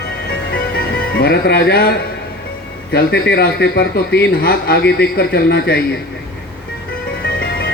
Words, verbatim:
भरत राजा चलते थे रास्ते पर तो तीन हाथ आगे देखकर चलना चाहिए।